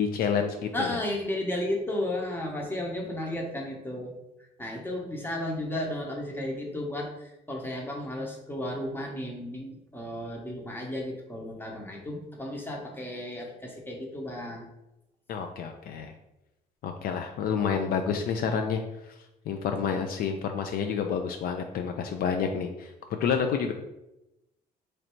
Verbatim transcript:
Di-challenge gitu Heeh, ya? yang dari Dali itu, heeh, pasti Abangnya pernah lihat kan itu. Nah itu bisa Abang juga download aplikasi kayak gitu buat kalau misalnya Abang males keluar rumah nih, mending, eee, di rumah aja gitu kalau menurut Abang. Nah itu Abang bisa pakai aplikasi kayak gitu, Bang. Oke oke. Okelah, lumayan bagus nih sarannya. Informasi informasinya juga bagus banget. Terima kasih banyak nih. Kebetulan aku juga